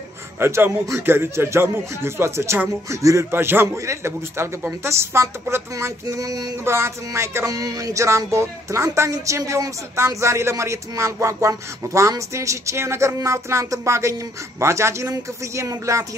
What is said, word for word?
أجامو كاريت أجامو يسوات أجامو يريد باجامو يريد لبودو ستالك بام تسفانت قلت مان بعات ما يكرم جرام بود تلانتان تشامبيون سلطان زاري لمريت مال واقوام متوامستين شيء نقدر ناوتلان تباعينهم باجاجينهم كفيه مبلاتي